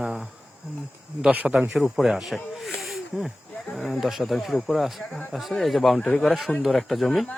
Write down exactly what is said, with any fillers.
দশ শতাংশের উপরে আসে। হ্যাঁ, দশ শতাংশের উপরে আসে। এই যে বাউন্ডারি করা সুন্দর একটা জমি।